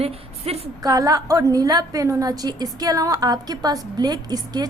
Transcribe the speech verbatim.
सिर्फ काला और नीला पेन होना चाहिए। इसके अलावा आपके पास ब्लैक स्केच